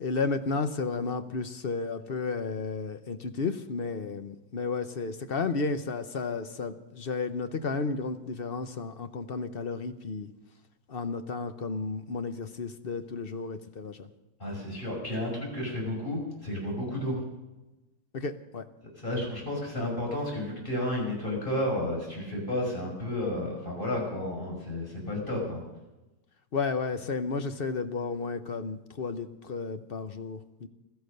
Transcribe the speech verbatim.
Et là, maintenant, c'est vraiment plus euh, un peu euh, intuitif, mais, mais ouais, c'est c'est quand même bien. Ça, ça, ça, j'ai noté quand même une grande différence en, en comptant mes calories, puis en notant comme mon exercice de tous les jours, et cetera genre. Ah, c'est sûr. Puis il y a un truc que je fais beaucoup, c'est que je bois beaucoup d'eau. Ok, ouais. Ça, je, je pense que c'est important parce que vu que le terrain il nettoie le corps, euh, si tu le fais pas, c'est un peu. euh, Enfin voilà quoi, hein, c'est c'est pas le top, hein. Ouais, ouais, c'est, moi j'essaie de boire au moins comme trois litres euh, par jour.